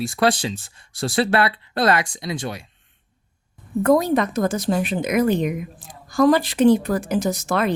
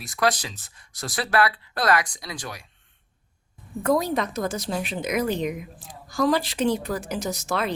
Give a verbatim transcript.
these questions. So sit back, relax, and enjoy. Going back to what was mentioned earlier, how much can you put into a story